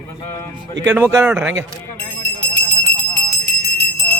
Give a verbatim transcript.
ಈ ಕಡೆ ಮುಖ ನೋಡ್ರಿ ಹಂಗೆ.